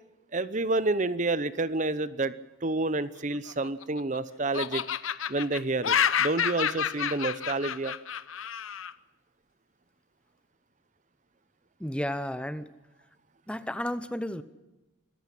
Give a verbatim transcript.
Everyone in India recognizes that tone and feels something nostalgic when they hear it. Don't you also feel the nostalgia? Yeah, and that announcement is